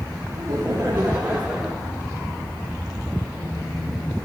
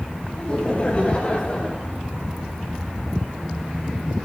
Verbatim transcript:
(no speech)